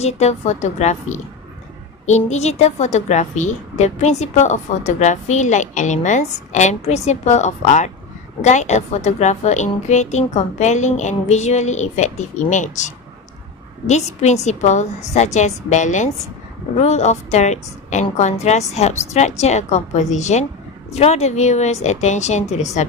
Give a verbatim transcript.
Digital photography. In digital photography, the principle of photography, like elements and principle of art, guide a photographer in creating compelling and visually effective image. These principles, such as balance, rule of thirds, and contrast, help structure a composition, draw the viewer's attention to the subject.